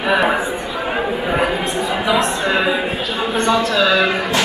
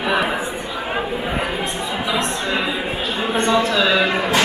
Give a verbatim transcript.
Euh, dans ce, je représente euh,